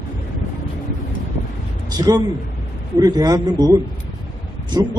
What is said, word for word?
지금 우리 대한민국은 중국